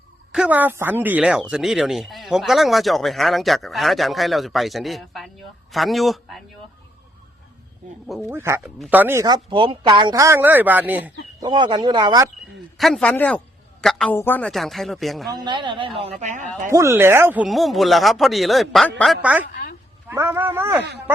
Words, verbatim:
คือว่าฝันดีแล้วสันนี้เดี๋ยวนี้ผมกำลังว่าจะออกไปหาหลังจากหาอาจารย์ใครแล้วจะไปสันนี้ฝันอยู่ฝันอยู่ฝันอยู่โอ้ยค่ะตอนนี้ครับผมกลางทางเลยบาทนี้ก็พ่อกันอยู่นาวัดขั้นฝันแล้วก็เอาก้อนอาจารย์ใครรถเปียงล่ะมองได้เหรอได้มองไปฮะพุ่นแล้วพุ่นมุ่มพุ่นแล้วครับพอดีเลยไปไปไปมามามา